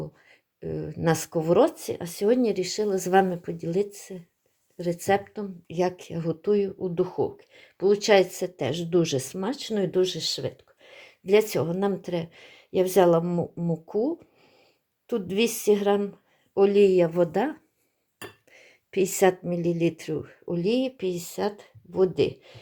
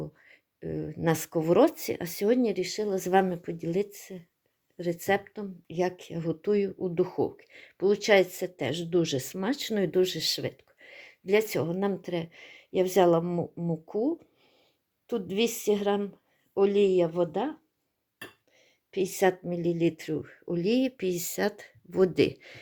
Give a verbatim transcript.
на сковородці, а сьогодні вирішила з вами поділитися рецептом, як я готую у духовці. Получається теж дуже смачно і дуже швидко. Для цього нам треба, я взяла муку, тут двісті грам олія, вода, п'ятдесят мілілітрів олії, п'ятдесят води.